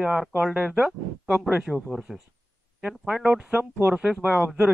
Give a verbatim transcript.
are called as the compressive forces. Then find out some forces by observation.